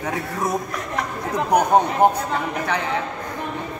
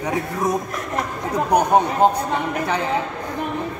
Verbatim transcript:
dari grup itu bohong, hoax, jangan percaya ya.